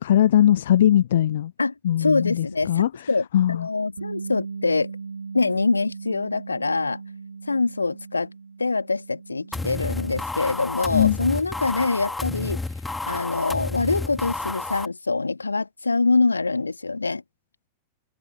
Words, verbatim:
体のサビみたいなあ、そうものですね。酸ですか？素、ああの、酸素ってね、人間必要だから、酸素を使って私たち生きてるんですけれども、その中でやっぱり、あの、悪いことをする酸素に変わっちゃうものがあるんですよね。